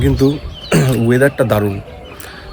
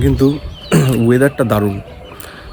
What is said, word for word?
কিন্তু ওয়েদারটা দারুণ,